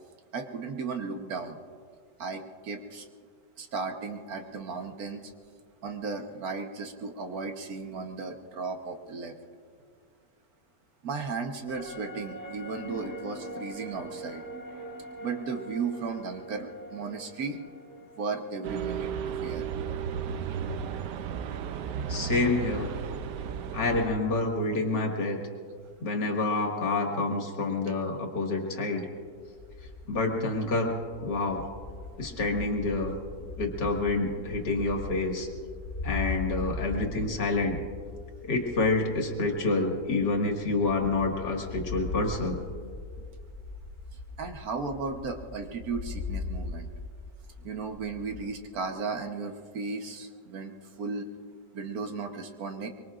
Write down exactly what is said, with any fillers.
I couldn't even look down. I kept s- starting at the mountains on the right just to avoid seeing on the drop of the left. My hands were sweating even though it was freezing outside, but the view from Dankar Monastery worth every minute to fear. Same here. I remember holding my breath whenever a car comes from the opposite side. But Dhankar, wow, standing there with the wind hitting your face and uh, everything silent. It felt spiritual, even if you are not a spiritual person. And how about the altitude sickness movement? You know, when we reached Kaza and your face went full, windows not responding.